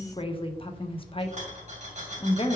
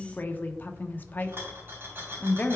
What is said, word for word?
gravely puffing his pipe. I'm very